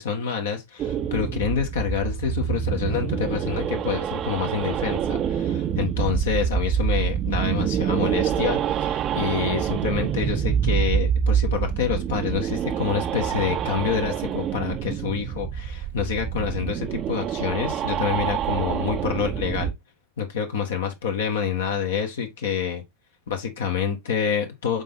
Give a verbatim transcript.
son malas, pero quieren descargarse su frustración ante otra persona que puede ser como más indefensa. Entonces a mí eso me da demasiada molestia y simplemente yo sé que por si por parte de los padres no existe como una especie de cambio drástico para que su hijo no siga con haciendo ese tipo de acciones, yo también mira como muy por lo legal. No quiero como hacer más problemas ni nada de eso y que básicamente todo